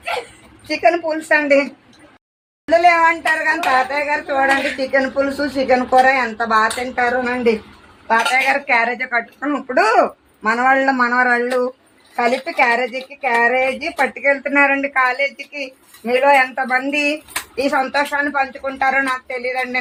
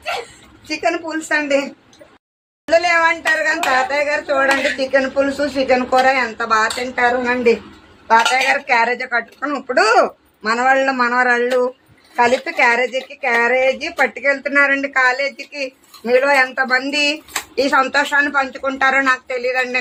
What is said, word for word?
Chicken పులుసు అండి. పిల్లలు ఏమంటారు కానీ తాతయ్య గారు చూడండి చికెన్ పులుసు చికెన్ కూర ఎంత బాగా తింటారునండి. తాతయ్య గారు క్యారేజీ కట్టుకుని ఇప్పుడు మనవాళ్ళు మనవరాళ్ళు కలిపి క్యారేజీకి క్యారేజీ పట్టుకెళ్తున్నారండి కాలేజీకి. మీలో ఎంతమంది ఈ సంతోషాన్ని పంచుకుంటారో నాకు తెలియదండి.